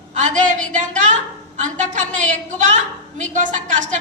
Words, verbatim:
అదే విధంగా అంతకన్నా ఎక్కువ మీకోసం కష్ట